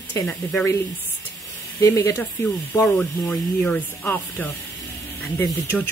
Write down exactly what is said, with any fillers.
ten at the very least. They may get a few borrowed more years after, and then the judge